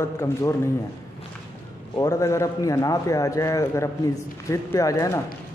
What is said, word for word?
औरत कमज़ोर नहीं है। औरत अगर अपनी अना पे आ जाए, अगर अपनी ज़िद पे आ जाए ना,